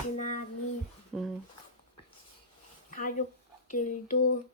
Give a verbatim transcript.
지나니 음. 가족들도